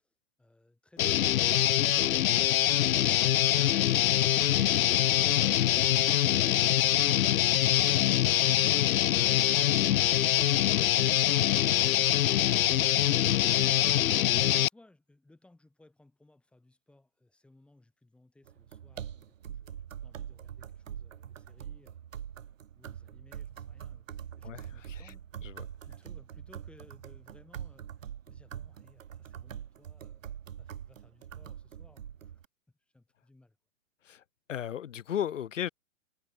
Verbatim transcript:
Euh, très Soit je le temps que je pourrais prendre pour moi pour faire du sport, heu, c'est au moment où j'ai plus de volonté, c'est le soir, heu, du coup, je j'ai plus envie de regarder quelque chose, heu, des séries, heu, ou des animés, j'en sais rien, heu, des choses Ouais, qui me OK, détendent, je vois. plutôt plutôt que de vraiment, heu, de dire: «Bon allez, heu, ça c'est bon pour toi, heu, va f va faire du sport ce soir». J'ai un peu du mal, quoi. Heu, du coup, OK